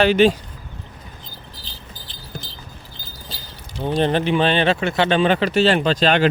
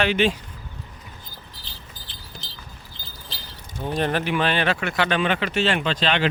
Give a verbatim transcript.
આવી દઈ. નદીમાં અહીંયા રખડ ખાડામાં રખડતી જાય ને પછી આગળ